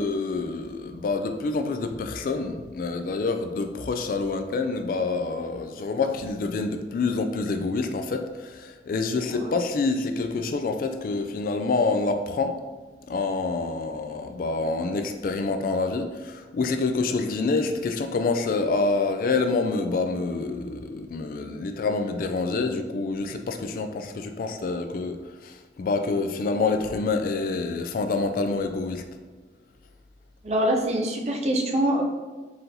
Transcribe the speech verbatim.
Euh, bah, de plus en plus de personnes, euh, d'ailleurs de proches à lointaines, bah, je remarque qu'ils deviennent de plus en plus égoïstes en fait. Et je sais pas si c'est quelque chose en fait que finalement on apprend en, bah, en expérimentant la vie, ou c'est quelque chose d'inné. Cette question commence à réellement me, bah, me, me- littéralement me déranger. Du coup, je sais pas ce que tu en penses. Est-ce que tu penses euh, que, bah, que finalement l'être humain est fondamentalement égoïste? Alors là, c'est une super question.